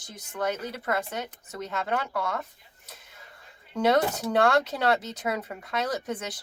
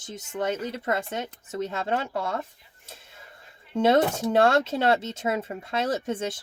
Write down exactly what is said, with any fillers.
to slightly depress it, so we have it on off. Note, knob cannot be turned from pilot position